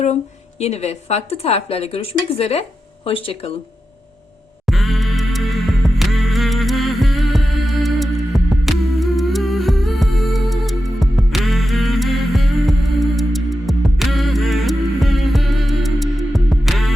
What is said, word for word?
Yeni ve farklı tariflerle görüşmek üzere. Hoşça kalın.